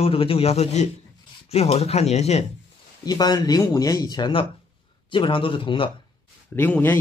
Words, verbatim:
这个旧压缩机最好是看年限，一般零五年以前的基本上都是铜的，零五年以